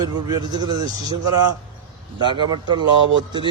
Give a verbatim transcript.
registration করা Dhaka metro ল বত্রিশ